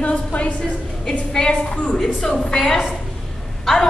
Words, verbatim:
those places, it's fast food. It's so fast, I don't